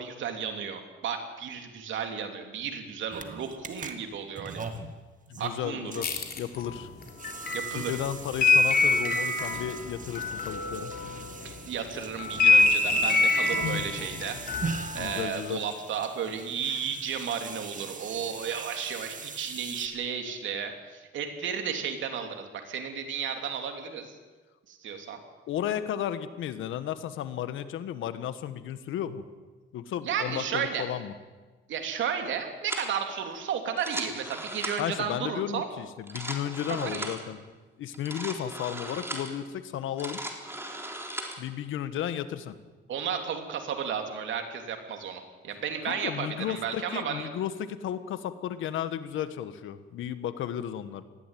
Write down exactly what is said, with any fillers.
güzel yanıyor. Bak bir güzel yanıyor. Bir güzel lokum gibi oluyor hani. Ah, güzel durur. Yapılır. Yapılır. Önceden parayı sana atarız, olmalı sen bir yatırırsın tavuklara. Yatırırım bir gün önceden. Bende kalır böyle şeyde. Ee, dolapta böyle iyice marine olur. Oo yavaş yavaş içine işleye işleye. Etleri de şeyden alırız. Bak senin dediğin yerden alabiliriz. İstiyorsan. Oraya kadar gitmeyiz. Neden dersen sen marine edeceğim diyor. Marinasyon bir gün sürüyor bu. Yoksa yani şöyle. Falan mı? Ya şöyle. Ne kadar sorursa o kadar iyi. Mesela bir gece önceden Hayır, ben de diyorum ki işte bir gün önceden alırız zaten. İsmini biliyorsan sarma olarak bulabilirsek sana alalım. Bir, bir gün önceden yatırsan. Ona tavuk kasabı lazım, öyle herkes yapmaz onu. Ya benim ben yapabilirim belki ama ben... Migros'taki tavuk kasapları genelde güzel çalışıyor. Bir bakabiliriz onlar.